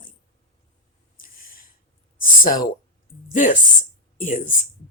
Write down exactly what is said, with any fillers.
So this is